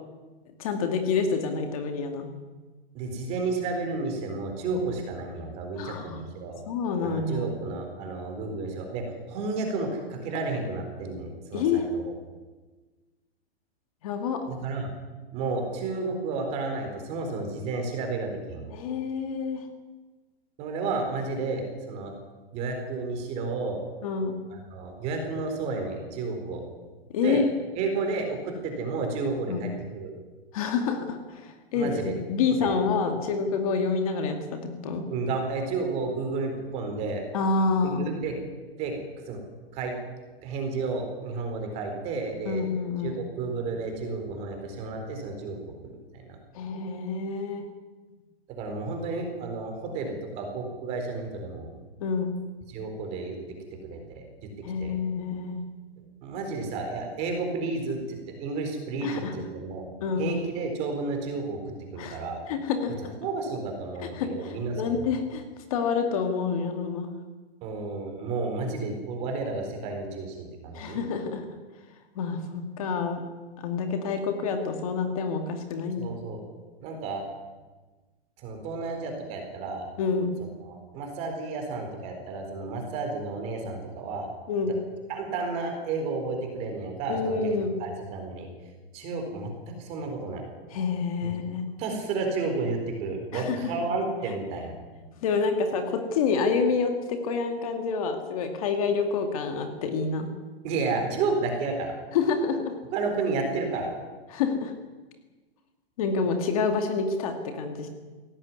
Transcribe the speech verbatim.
ちゃんとできる人じゃないと無理やな。で、事前に調べるにしても中国しかないんやんか、WeChat にしろ。そうなんだ。中国のあの Google でしょ。で、翻訳もかけられへんくなってるねん、そのサイトを。やば。だから、もう中国がわからないとそもそも事前調べができへん。へえ。それはマジで、その予約にしろ、うん、あの予約もそうやねん、中国語。で、英語で送ってても中国語で返ってくる。うん、マジで。B さんは中国語を読みながらやってたってこと？うん、が中国語を Google にぶっ込んで、で、で、その返事を日本語で書いて、で、うんうん、中国 Google で中国語翻訳してもらって、その中国語を送るみたいな。へー。だからもう本当にあのホテルとか航空会社の人でも、うん、中国語で言ってきてくれて、言ってきて。マジでさ、英語プリーズって言って、イングリッシュプリーズって言っても、うん、平気で長文の中国語を送ってくるから、別におかしいんかと思うけど、みんなそう。なんで伝わると思うんやろな。うん、もうマジで我らが世界の中心って感じ。まあそっか、あんだけ大国やとそうなってもおかしくないんだ。そうそう。なんか、その東南アジアとかやったら、うん、そのマッサージ屋さんとかやったら、そのマッサージのお姉さんとかは、うん、簡単な英語を覚えてくれんねやんか、そのお客さんの返すために。中国全くそんなことない。へえ。ひたすら中国語言ってくる。わからんってみたいな。でもなんかさ、こっちに歩み寄ってこやん感じはすごい海外旅行感あっていいな。いや、中国だけやから。他の国やってるから。なんかもう違う場所に来たって感じ。